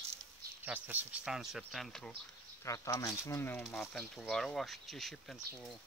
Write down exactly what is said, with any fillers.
această substanță pentru tratament, nu numai pentru varroa, ci și pentru